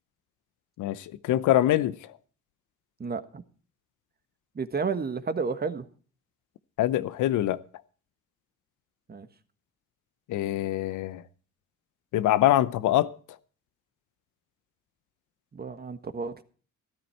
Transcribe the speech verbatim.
ماشي، كريم كراميل. لا. بيتعمل حادق وحلو. حادق وحلو، لا. ماشي. إيه... بيبقى عبارة عن طبقات. بقى عن طبقات.